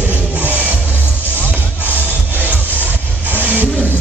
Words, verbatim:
(no speech)